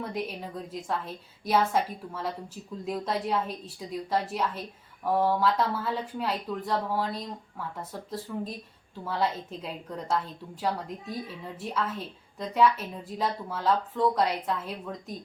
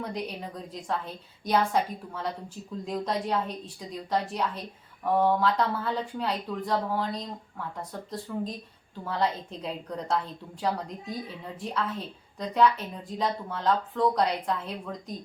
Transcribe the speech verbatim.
मध्ये येणं गरजेचं आहे। यासाठी तुम्हाला तुमची कुलदेवता जी आहे, इष्टदेवता जी आहे, माता महालक्ष्मी, आई तुळजाभवानी, माता सप्तशृंगी तुम्हाला येथे गाईड करत आहे। तुमच्यामध्ये ती एनर्जी आहे, तर त्या एनर्जीला तुम्हाला फ्लो करायचा आहे वरती।